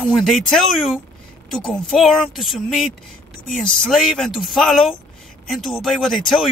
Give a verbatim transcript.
And when they tell you to conform, to submit, to be enslaved, and to follow, and to obey what they tell you,